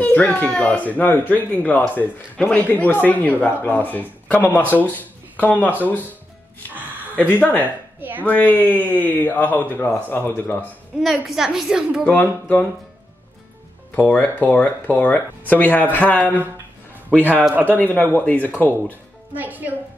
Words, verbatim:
Drinking glasses. No, drinking glasses. Not okay, many people have seen you without glasses. Come on, Muscles. Come on, Muscles. Have you done it? Yeah. Whee! I'll hold the glass. I'll hold the glass. No, because that means I'm wrong. Go on, go on. Pour it, pour it, pour it. So we have ham. We have, I don't even know what these are called. Like little